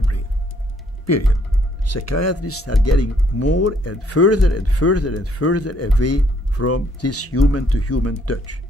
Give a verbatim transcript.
brain. Period. Psychiatrists are getting more and further and further and further away from this human-to-human touch.